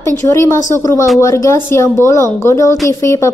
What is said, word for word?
Pencuri masuk rumah warga siang bolong, Gondol T V